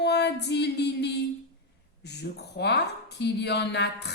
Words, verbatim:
Moi, dit Lily, je crois qu'il y en a